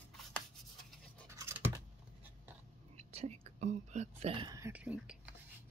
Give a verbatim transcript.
Take over there, I think.